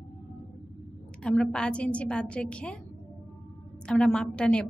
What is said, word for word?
আমরা পাঁচ ইঞ্চি বাদ রেখে আমরা মাপটা নেব।